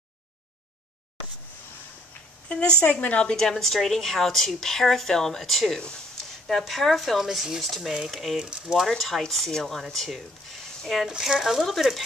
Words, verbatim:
In this segment, I'll be demonstrating how to parafilm a tube. Now, parafilm is used to make a watertight seal on a tube. And a little bit of